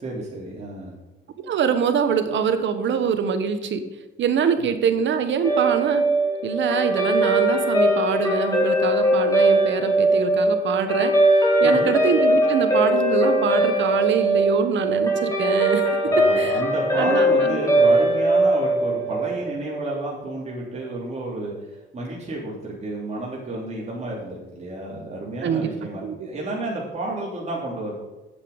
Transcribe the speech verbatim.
சரி, சரி. ஆ. அங்க வரும்போது அவளுக்கு அவருக்கு அவ்வளோ ஒரு மகிழ்ச்சி. என்னான்னு கேட்டீங்கன்னா, "ஏன்ப்பான்னா?" "இல்ல இதெல்லாம் நான் தான் சாமி பாடுவேன். உங்களுக்காக பாடுவேன். என் பேரன், பேத்திகளுக்காக பாடுறேன். எனக்கு ம்ஹ்ம். அடுத்து இந்த வீட்ல இந்த பாடல்கள்லாம் பாடுறக்கு ஆளே இல்லையோன்னு நான் நெனச்சிருக்கேன்." ஆமா. அந்த பாடல் வந்து ஒரு அருமையான அவருக்கு ஒரு பழைய நினைவுகளெல்லாம் தூண்டிவிட்டு, ரொம்ப ஒரு மகிழ்ச்சிய குடுத்திருக்கு. மனதுக்கு வந்து இதமா இருந்திருக்கு இல்லையா? அருமையான கண்டிப்பா, விஷயமா இருக்கு. கண்டிப்பா. எல்லாமே அந்த பாடல்கள் தான் கொண்டு வரும்.